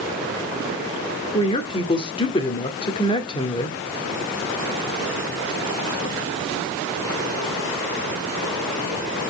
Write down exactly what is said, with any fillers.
Were your people stupid enough to connect him with?